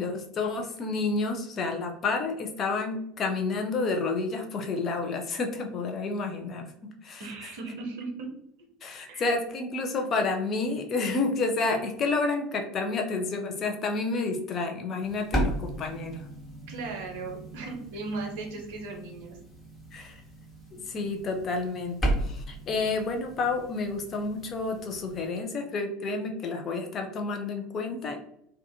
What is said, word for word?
Los dos niños, o sea, a la par, estaban caminando de rodillas por el aula, se te podrá imaginar. O sea, es que incluso para mí, o sea, es que logran captar mi atención, o sea, hasta a mí me distraen, imagínate los compañeros. Claro, y más hechos que son niños. Sí, totalmente. Eh, bueno, Pau, me gustó mucho tus sugerencias, cre- créeme que las voy a estar tomando en cuenta